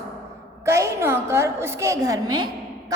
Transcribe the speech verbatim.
कई नौकर उसके घर में